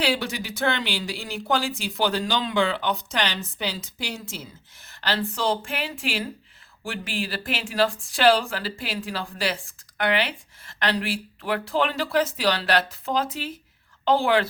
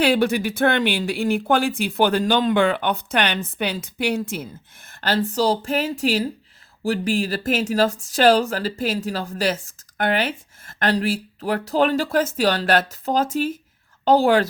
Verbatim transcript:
able to determine the inequality for the number of times spent painting. And so painting would be the painting of shelves and the painting of desks, all right? And we were told in the question that forty hours